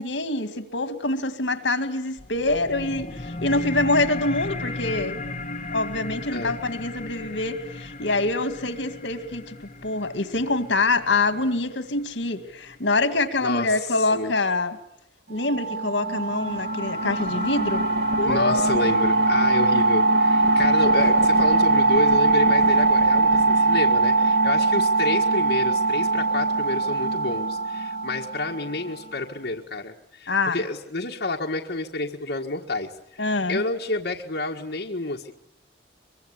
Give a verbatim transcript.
Esse povo começou a se matar no desespero e, e no fim vai morrer todo mundo, porque obviamente não dava pra ninguém sobreviver. E aí eu sei que esse daí eu fiquei tipo, porra, e sem contar a agonia que eu senti. Na hora que aquela Nossa. mulher coloca, lembra que coloca a mão naquela caixa de vidro? Nossa, eu lembro. Ai, horrível. Cara, não, você falando sobre o dois, eu lembrei mais dele agora. É algo que você no cinema, né? Eu acho que os três primeiros, três pra quatro primeiros são muito bons. Mas pra mim, nenhum supera o primeiro, cara. Ah. Porque, deixa eu te falar como é que foi a minha experiência com Jogos Mortais. Ah. Eu não tinha background nenhum, assim.